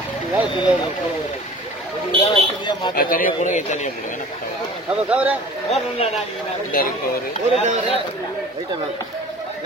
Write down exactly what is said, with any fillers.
தனியா போடுங்க, தனியா போடுங்க.